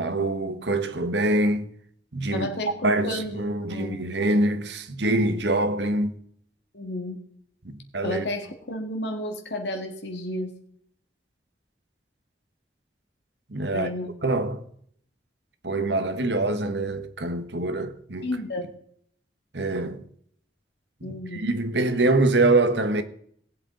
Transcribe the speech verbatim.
o Kurt Cobain, Tava Jimmy até escutando. Morrison, É. Jimi Hendrix, Jane Joplin. Uhum. Tava Ela até escutando uma música dela esses dias. é, é, Bem não, foi maravilhosa, né? Cantora linda. Uhum. incrível. Perdemos ela também